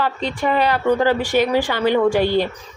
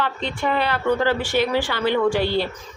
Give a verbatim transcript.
आपकी इच्छा है आप रुद्राभिषेक में शामिल हो जाइए।